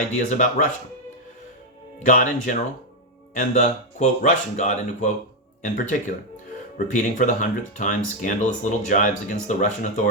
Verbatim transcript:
ideas about Russia, God in general, and the, quote, Russian God, end quote, in particular, repeating for the hundredth time scandalous little jibes against the Russian authorities